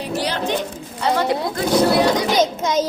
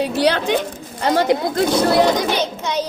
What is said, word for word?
Glejati? A máte pokračovat, jak